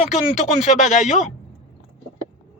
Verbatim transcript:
kon to kon fè bagay yo.